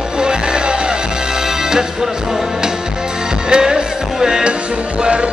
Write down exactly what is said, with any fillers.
Descorazón, esto es su cuerpo.